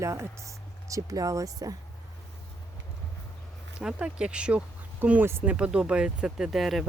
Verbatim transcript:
чіплялося. А так, якщо комусь не подобається те дерево,